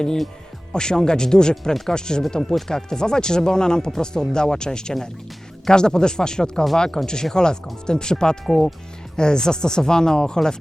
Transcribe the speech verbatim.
Czyli osiągać dużych prędkości, żeby tą płytkę aktywować, żeby ona nam po prostu oddała część energii. Każda podeszwa środkowa kończy się cholewką. W tym przypadku zastosowano cholewkę